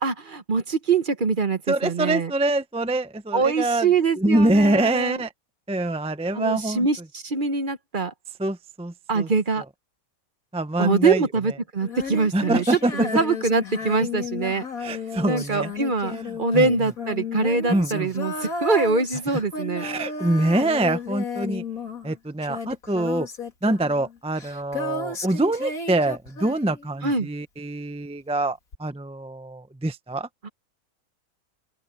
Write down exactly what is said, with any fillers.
あ、餅巾着みたいなやつでそれそれすよね。それ、それ、それ美味しがいですよね。ね、うん、あれあの、はほしみんとにしみになったそうそうそう揚げが。そう。たまんなおでんもいよね。食べたくなってきましたね。ちょっとね、寒くなってきましたしね。なんかそうね。今、おでんだったりカレーだったり、もうすごい美味しそうですね。ね、ほんとに。えっとね、あと、なんだろう、あの、お雑煮ってどんな感はい。じが、あの、でした？あ。